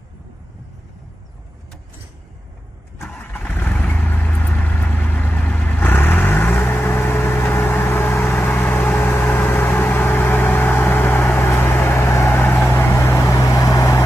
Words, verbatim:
(no speech)